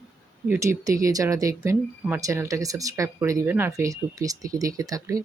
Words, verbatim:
YouTube থেকে যারা দেখবেন আমার চ্যানেলটাকে সাবস্ক্রাইব করে দিবেন, আর ফেসবুক পেজ থেকে দেখে থাকলে